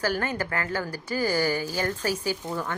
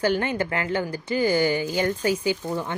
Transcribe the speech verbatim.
எக்ஸ்எல்னா இந்த பிராண்டில் வந்துட்டு எல் சைஸே போதும்.